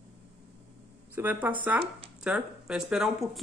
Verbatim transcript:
Você vai passar, certo? Vai esperar um pouquinho.